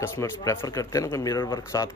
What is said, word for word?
customers prefer करते हैं ना कोई मिरर वर्क साथ